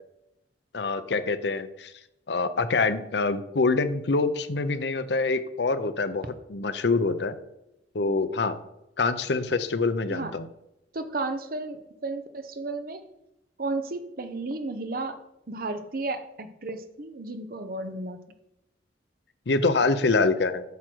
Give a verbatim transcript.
क्या कहते हैं, अकेड गोल्डन ग्लोब्स में भी नहीं होता है, एक और होता है बहुत मशहूर होता है। तो हाँ, कांस फिल्म फेस्टिवल में हाँ, जानता हूँ। तो कांस फिल्म फिल्म फेस्टिवल में कौन सी पहली महिला भारतीय एक्ट्रेस थी जिनको अवार्ड मिला था? ये तो हाल फिलहाल का है।